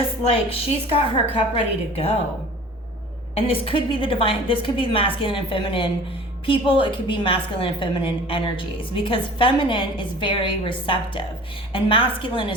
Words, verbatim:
It's like she's got her cup ready to go. And this could be the divine, this could be masculine and feminine people, it could be masculine and feminine energies, because feminine is very receptive and masculine is